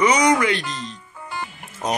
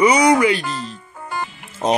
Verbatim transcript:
Alrighty.